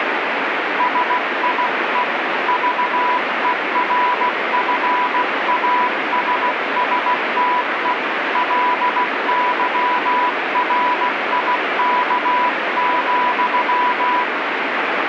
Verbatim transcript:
(no speech)